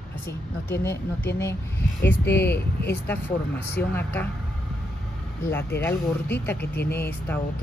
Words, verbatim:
así, no tiene, no tiene este, esta formación acá lateral gordita que tiene esta otra.